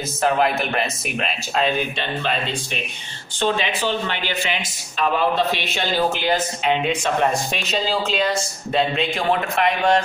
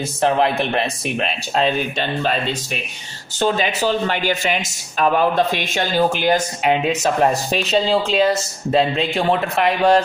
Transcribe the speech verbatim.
cervical branch, C branch. I written by this way. So that's all, my dear friends, about the facial nucleus and its supplies. Facial nucleus, then brachiomotor fibers,